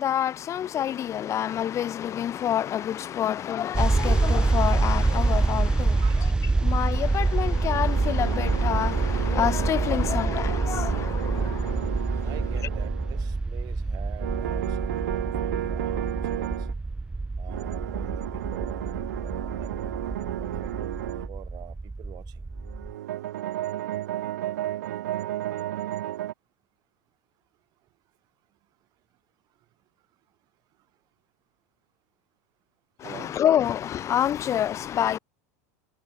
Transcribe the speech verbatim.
That sounds ideal. I'm always looking for a good spot to escape to for an hour or two. My apartment can feel a bit uh, uh, stifling sometimes. I get that this place had uh, some comfy uh, chairs uh, by the window and uh, that might be good for uh, people watching. Oh, armchairs by